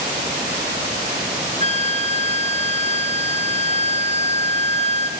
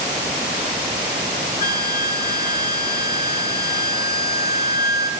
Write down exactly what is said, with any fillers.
(no speech)